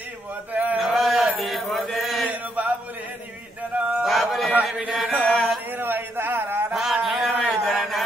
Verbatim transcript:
నేను బాబు లేని బిడ్డను నేను వైదారా